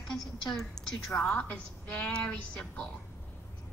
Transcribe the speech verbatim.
to, to draw is very simple.